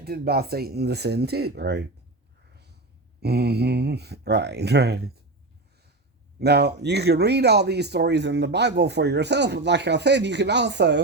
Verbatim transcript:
tempted by Satan to sin too, right? Mm-hmm. Right, right. Now, you can read all these stories in the Bible for yourself, but like I said, you can also